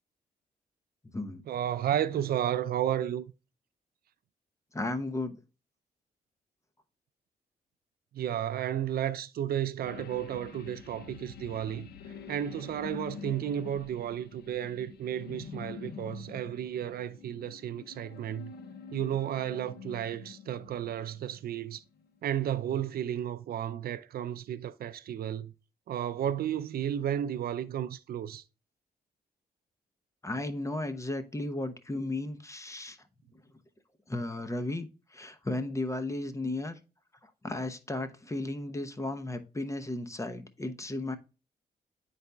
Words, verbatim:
Hmm. Uh, hi Tushar, how are you? I'm good. Yeah, and let's today start about our today's topic is Diwali. And Tushar, I was thinking about Diwali today and it made me smile because every year I feel the same excitement. You know, I love lights, the colors, the sweets, and the whole feeling of warmth that comes with a festival. Uh, what do you feel when Diwali comes close? I know exactly what you mean, uh, Ravi. When Diwali is near, I start feeling this warm happiness inside. It's remind